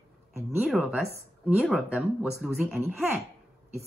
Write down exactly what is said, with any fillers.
and neither of us, neither of them was losing any hair. It